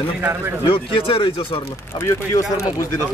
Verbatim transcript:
यो के चाहिँ रहेछ सर? अब यो के हो सर म बुझ्दिनँ।